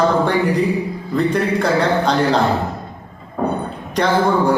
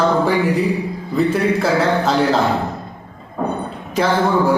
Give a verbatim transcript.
रुपये निधी वितरित करण्यात आलेला आहे. त्याचबरोबर